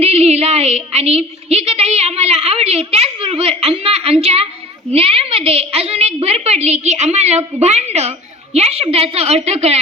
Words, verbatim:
लिहिलं आहे आणि ही कथा ही आम्हाला आवडली. त्याचबरोबर आम्हा आमच्या ज्ञानामध्ये अजून एक भर पडली की आम्हाला कुभांड या शब्दाचा अर्थ कळाला.